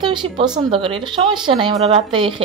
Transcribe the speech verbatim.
এত বেশি পছন্দ করি, এটা সমস্যা নাই, আমরা রাতে